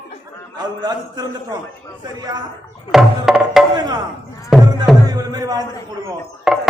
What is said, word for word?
அவங்களாவது திறந்துட்டோம் சரியா? திறந்த இவ்வளவு மாதிரி வாழ்ந்துட்டு போடுவோம்.